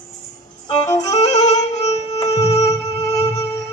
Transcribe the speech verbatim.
(no speech)